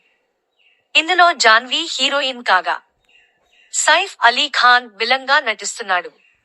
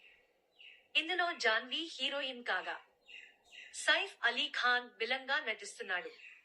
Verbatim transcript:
ఇందులో జాన్వీ హీరోయిన్ కాగా సైఫ్ అలీ ఖాన్ విలన్గా నటిస్తున్నాడు.